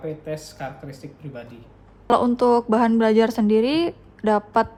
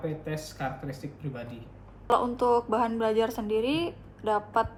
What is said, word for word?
tes karakteristik pribadi. Kalau untuk bahan belajar sendiri dapat